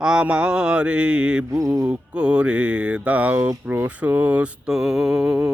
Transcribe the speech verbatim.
আমার এই বুক করে দাও প্রশস্ত।